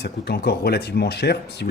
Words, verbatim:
Ça coûte encore relativement cher. Si vous